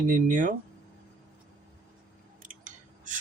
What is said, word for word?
নির্ণয়